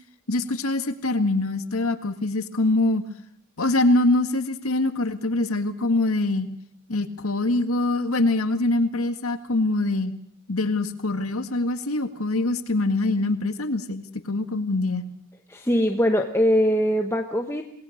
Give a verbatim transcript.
Yo he escuchado ese término, esto de back office es como, o sea, no, no sé si estoy en lo correcto, pero es algo como de eh, código, bueno, digamos de una empresa como de, de los correos o algo así, o códigos que maneja ahí la empresa, no sé, estoy como confundida. Sí, bueno, eh, back office.